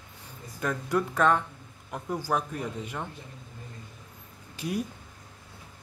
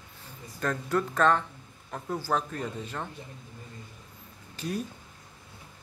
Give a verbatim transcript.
Dans d'autres cas, on peut voir qu'il y a des gens qui